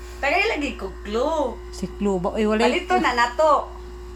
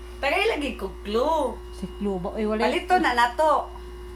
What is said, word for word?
Tagay lagi ko clue. Si clue ba? Uy, wala. Palito na nato.